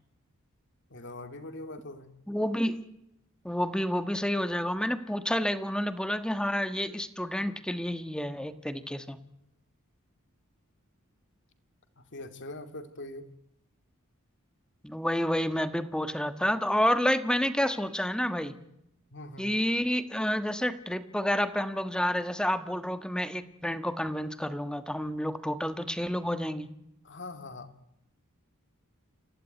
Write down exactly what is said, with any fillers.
ये तो और भी बढ़िया बात हो गई। वो भी वो भी वो भी सही हो जाएगा। मैंने पूछा, लाइक उन्होंने बोला कि हाँ ये स्टूडेंट के लिए ही है एक तरीके से। काफी अच्छा है फिर तो ये। वही वही मैं भी पूछ रहा था तो। और लाइक मैंने क्या सोचा है ना भाई, हम्म हम्म कि अ, जैसे ट्रिप वगैरह पे हम लोग जा रहे हैं, जैसे आप बोल रहे हो कि मैं एक फ्रेंड को कन्विंस कर लूंगा, तो हम लोग टोटल तो छह लोग हो जाएंगे। हाँ हाँ हाँ।